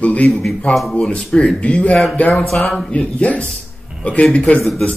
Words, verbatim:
believe will be profitable in the spirit. Do you have downtime? Yes. Okay, because the, the